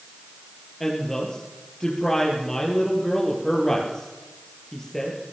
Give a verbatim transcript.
and thus deprive my little girl of her rights," he said.